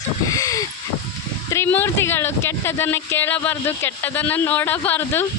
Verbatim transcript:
ತ್ರಿಮೂರ್ತಿಗಳು ಕೆಟ್ಟದನ್ನು ಕೇಳಬಾರ್ದು, ಕೆಟ್ಟದನ್ನು ನೋಡಬಾರ್ದು.